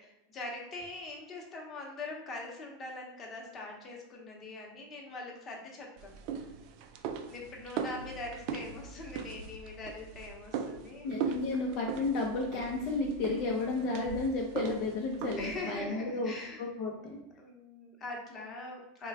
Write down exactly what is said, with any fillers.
జరిగితే ఏం చేస్తాము అందరం కలిసి ఉండాలని కదా స్టార్ట్ చేసుకున్నది అని నేను వాళ్ళకి సర్ది చెప్తా. ఇప్పుడు నువ్వు నా మీద అరిస్తే ఏమొస్తుంది? నేను నీ మీద అరిస్తే ఏమొస్తుంది? నేను కట్టిన డబ్బులు క్యాన్సిల్ నీకు తిరిగి ఇవ్వడం జరగదని చెప్పి ఇలా బెదిరించాలి. భయంగా ఒప్పుకోకపోతే. అట్లా